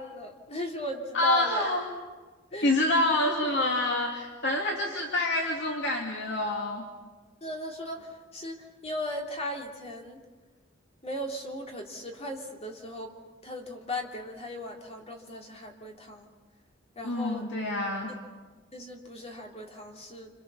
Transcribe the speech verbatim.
但是我知道了。你知道了是吗？反正他就是大概是这种感觉咯。是，他说是因为他以前没有食物可吃，快死的时候，他的同伴给了他一碗汤，告诉他是海龟汤，然后、嗯、对呀、啊，其实不是海龟汤，是